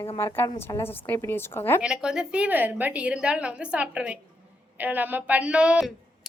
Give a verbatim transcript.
எங்கள் மறக்காம சேனலை சப்ஸ்கிரைப் பண்ணி வச்சுக்கோங்க. எனக்கு வந்து ஃபீவர், பட் இருந்தாலும் நான் வந்து சாப்பிட்ருவேன். ஏன்னா நம்ம பண்ணோம்